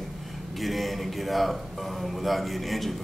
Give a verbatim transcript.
get in and get out um, without getting injured.